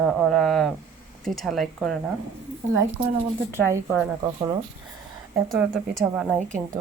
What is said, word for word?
ওরা পিঠা লাইক করে না লাইক করে না বলতে ট্রাই করে না কখনো। এত এত পিঠা বানাই কিন্তু